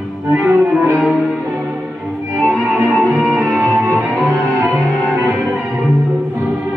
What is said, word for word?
(no speech)